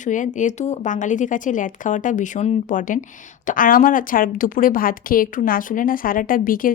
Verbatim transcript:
শুয়ে, যেহেতু বাঙালিদের কাছে ল্যাদ খাওয়াটা ভীষণ ইম্পর্টেন্ট। তো আর আমার ছাড় দুপুরে ভাত খেয়ে একটু না শুলে না সারাটা বিকেল